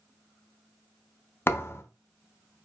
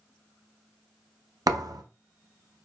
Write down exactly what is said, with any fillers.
(no speech)